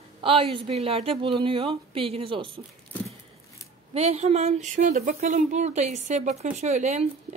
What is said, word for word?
A yüz birlerde bulunuyor. Bilginiz olsun. Ve hemen şuna da bakalım. Burada ise bakın şöyle